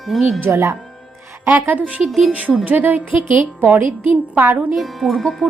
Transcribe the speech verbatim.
নির্জলা। একাদশীর দিন সূর্যোদয় থেকে পরের দিন পারণের পূর্ব